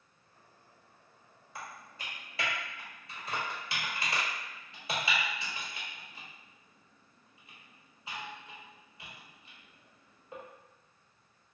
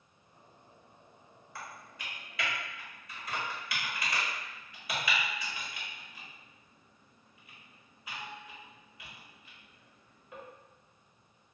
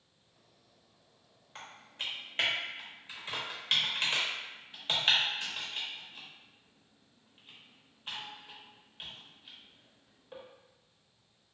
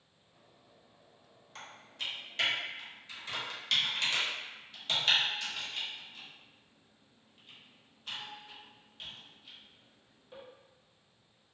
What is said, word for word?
(no speech)